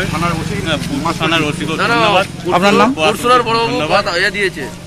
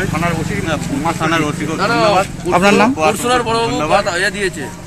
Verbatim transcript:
থানার ওসিকে ধন্যবাদ। আপনার নাম? ধন্যবাদ।